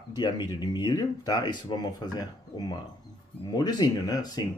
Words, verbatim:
de amido de milho, tá? Isso vamos fazer uma, um molhozinho, né? Assim,